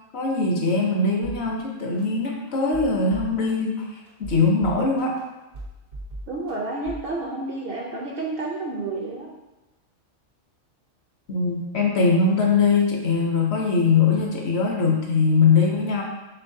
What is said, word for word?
Có gì chị em mình đi với nhau chứ tự nhiên nhắc tới rồi không đi chịu không nổi luôn á. Đúng rồi đó, nhắc tới mà không đi là em cảm thấy cánh cánh trong người vậy đó. Ừ, em tìm thông tin đi chị, rồi có gì gửi cho chị gói được thì mình đi với nhau.